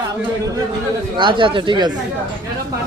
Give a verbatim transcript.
আচ্ছা আচ্ছা ঠিক আছে।